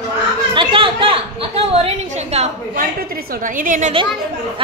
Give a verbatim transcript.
அக்கா அக்கா அக்கா ஒரே நிமிஷம் அக்கா ஒன் டூ த்ரீ சொல்றேன். இது என்னது?